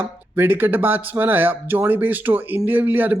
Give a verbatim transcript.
വെടിക്കെട്ട് ബാറ്റ്സ്മാനായ Jonny Bairstow ഇന്ത്യയിൽ വില്ലിയാർഡ്